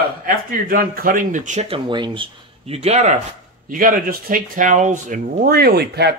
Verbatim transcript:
After you're done cutting the chicken wings, you gotta you gotta just take towels and really pat